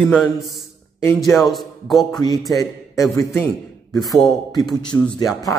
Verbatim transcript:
demons, angels. God created everything before people choose their path.